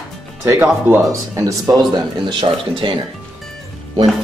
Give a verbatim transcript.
Take off gloves and dispose them in the sharps container. When